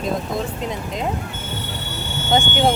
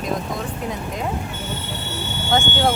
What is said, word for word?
ಇವಾಗ ತೋರಿಸ್ತೀನಂತೆ. ಫಸ್ಟ್ ಇವಾಗ